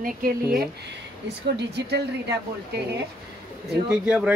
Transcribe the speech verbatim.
के लिए इसको डिजिटल रीडा बोलते हैं। इनकी क्या